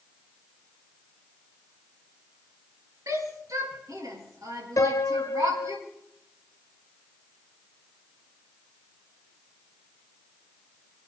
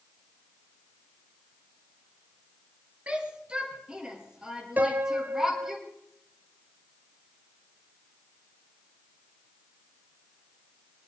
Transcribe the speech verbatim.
Mister Penis, I'd like to wrap you.